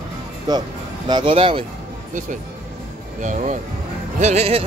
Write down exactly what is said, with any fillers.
Go. Now go that way. This way. Yeah, all right. Hit, hit, hit.